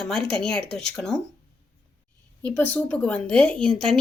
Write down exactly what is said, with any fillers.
இந்த மாதிரி தனியாக எடுத்து வச்சுக்கணும். இப்போ சூப்புக்கு வந்து இந்த தண்ணி